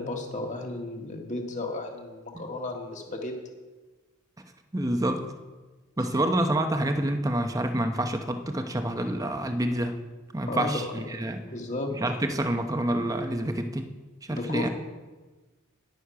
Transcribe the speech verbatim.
الباستا واهل البيتزا واهل المكرونه الاسباجيتي. بالظبط. بس برضه انا سمعت حاجات اللي انت مش عارف، ما ينفعش تحط كاتشب على ال- على البيتزا، ما اه ده ينفعش. آه، مش بالظبط. عارف تكسر المكرونه ال- الاسباجيتي، مش ده عارف ليه كله يعني.